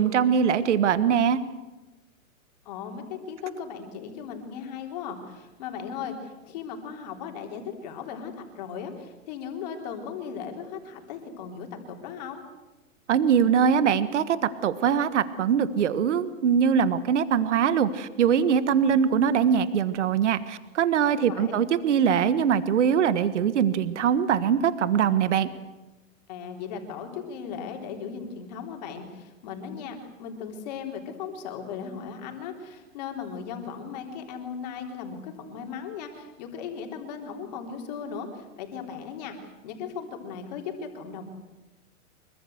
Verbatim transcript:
trong nghi lễ trị bệnh nè. Ồ, mấy cái kiến thức của bạn chỉ cho mình nghe hay quá à. Mà bạn ơi, khi mà khoa học á, đã giải thích rõ về hóa thạch rồi á, thì những nơi từng có nghi lễ với hóa thạch ấy, thì còn giữ tập tục đó không? Ở nhiều nơi á bạn, các cái tập tục với hóa thạch vẫn được giữ như là một cái nét văn hóa luôn, dù ý nghĩa tâm linh của nó đã nhạt dần rồi nha. Có nơi thì vẫn Vậy tổ chức nghi lễ nhưng mà chủ yếu là để giữ gìn truyền thống và gắn kết cộng đồng nè bạn. à, vậy là tổ chức nghi lễ để giữ gìn truyền thống hả bạn? Mình đó nha, mình từng xem về cái phóng sự về lễ hội ở Anh á, nơi mà người dân vẫn mang cái ammonite như là một cái phần may mắn nha, dù cái ý nghĩa tâm linh không có còn như xưa nữa. Vậy theo bạn á nha, những cái phong tục này có giúp cho cộng đồng